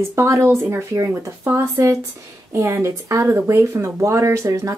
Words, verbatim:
These bottles interfering with the faucet, and it's out of the way from the water, so there's not